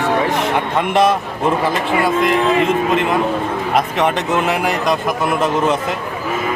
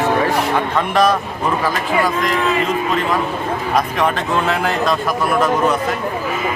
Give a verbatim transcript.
আর ঠান্ডা গরু কালেকশন আছে হিউজ পরিমাণ। আজকে হাটে গরু নেয় নাই, তাও সাতান্নটা গরু আছে।